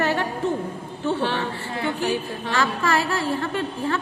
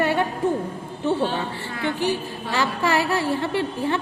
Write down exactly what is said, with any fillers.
आएगा to to होगा, क्योंकि आपका आएगा यहाँ पे यहाँ